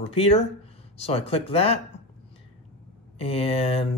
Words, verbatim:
repeater. So I click that, and